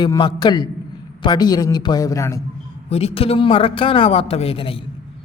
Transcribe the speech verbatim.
മക്കൾ പടിയിറങ്ങിപ്പോയവരാണ്. ഒരിക്കലും മറക്കാനാവാത്ത വേദനയിൽ